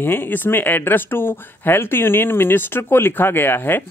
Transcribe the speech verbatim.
हैं। इसमें address to health union minister को लिखा गया है